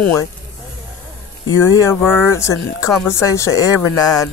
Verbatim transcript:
You'll hear words and conversation every now and then.